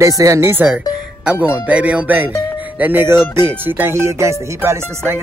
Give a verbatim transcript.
They say her niece hurt. I'm going baby on baby. That nigga a bitch. He think he a gangster. He probably still slanging.